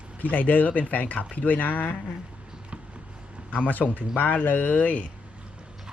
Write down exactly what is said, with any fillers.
พี่ไรเดอร์ก็เป็นแฟนคลับพี่ด้วยนะเอามาส่งถึงบ้านเลย